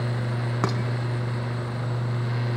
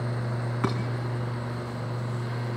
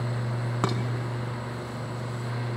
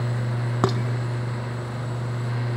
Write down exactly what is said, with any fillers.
(no speech)